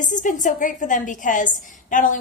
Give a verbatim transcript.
This has been so great for them because not only